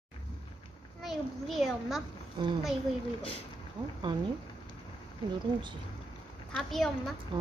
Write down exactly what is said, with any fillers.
엄마 이거 물이에요, 엄마? 응. 엄마 이거 이거 이거. 어? 아니? 누룽지. 밥이에요, 엄마? 어.